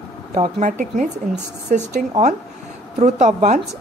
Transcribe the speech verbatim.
Dogmatic means insisting on truth of one's